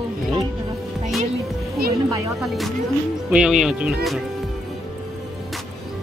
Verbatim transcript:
finally भाइ अताले उयो उयो जाउँ न